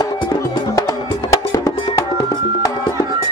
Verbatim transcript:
(no speech)